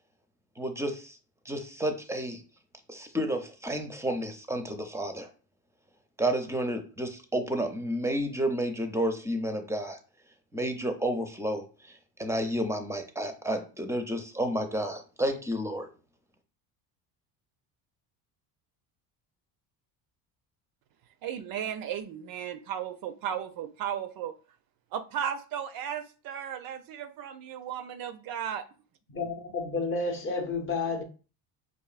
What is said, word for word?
with just just such a spirit of thankfulness unto the Father. God is going to just open up major, major doors for you, men of God. Major overflow. And I yield my mic. I, I, they're just, oh my God. Thank you, Lord. Amen, amen. Powerful, powerful, powerful. Apostle Esther, let's hear from you, woman of God. God bless everybody.